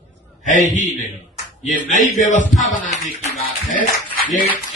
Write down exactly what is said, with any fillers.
है ही नहीं। ये नई व्यवस्था बनाने की बात है। ये